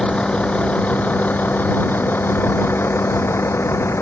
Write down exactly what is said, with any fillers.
(no speech)